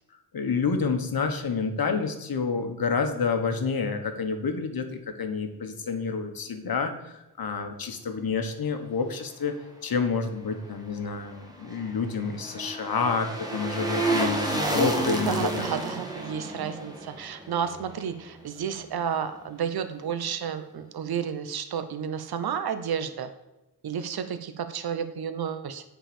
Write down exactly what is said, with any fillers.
Людям с нашей ментальностью гораздо важнее, как они выглядят и как они позиционируют себя, а, чисто внешне в обществе, чем, может быть, там, не знаю, людям из США, кто там живет в Европе Да, или да, да, есть разница. Ну, а смотри, здесь, а, даёт больше, м, уверенность, что именно сама одежда или всё-таки как человек её носит?